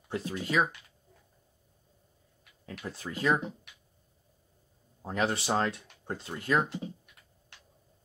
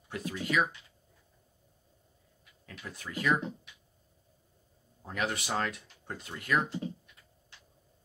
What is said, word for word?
put three here, and put three here. On the other side, put three here,